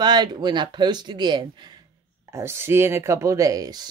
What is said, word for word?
notified when I post again. I'll see you in a couple of days.